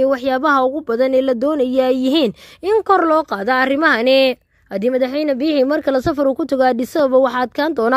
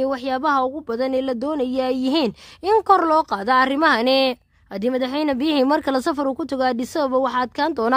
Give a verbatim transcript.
waxyaabaha ugu badan ee la doonaya ay yihiin in kor loo qaado arrimahani haddii madaxweyne Biixi markale safar uu ku tago Addis Ababa waxaad kaan doona